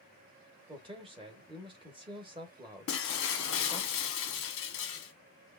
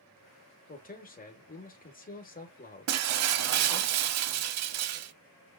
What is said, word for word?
Voltaire said, "We must conceal self-love."